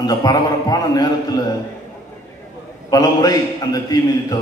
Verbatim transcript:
அந்த பரபரப்பான நேரத்தில் பலமுறை அந்த தீ மிதித்த